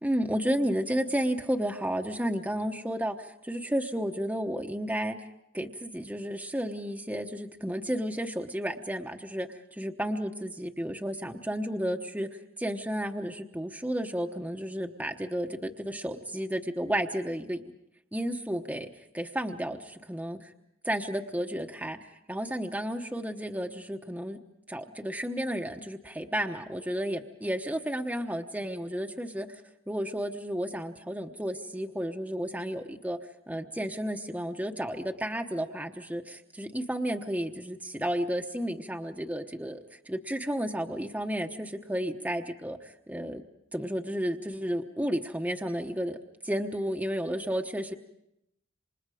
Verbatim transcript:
嗯，我觉得你的这个建议特别好啊，就像你刚刚说到，就是确实我觉得我应该给自己就是设立一些，就是可能借助一些手机软件吧，就是就是帮助自己，比如说想专注的去健身啊，或者是读书的时候，可能就是把这个这个这个手机的这个外界的一个因素给给放掉，就是可能暂时的隔绝开。然后像你刚刚说的这个，就是可能找这个身边的人，就是陪伴嘛，我觉得也也是个非常非常好的建议。我觉得确实，如果说就是我想调整作息，或者说是我想有一个呃健身的习惯，我觉得找一个搭子的话，就是就是一方面可以就是起到一个心灵上的这个这个这个支撑的效果，一方面也确实可以在这个呃怎么说，就是就是物理层面上的一个监督，因为有的时候确实。